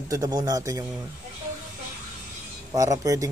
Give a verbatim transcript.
Ito na natin yung para pwedeng